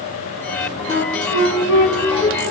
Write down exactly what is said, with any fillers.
(no speech)